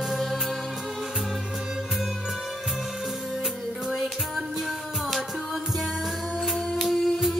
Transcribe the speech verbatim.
ด้วยคำย่อดวงใจ